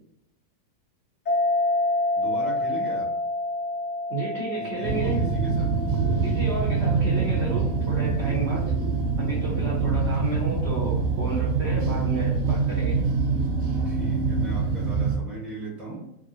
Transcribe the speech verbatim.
दोबारा खेलेंगे आप? जी ठीक है, खेलेंगे किसी के साथ, किसी और के साथ खेलेंगे जरूर थोड़े टाइम बाद। अभी तो फिलहाल थोड़ा काम में हूँ, तो फोन रखते हैं, बाद में बात करेंगे। ठीक है, मैं आपका ज़्यादा समय नहीं लेता हूँ।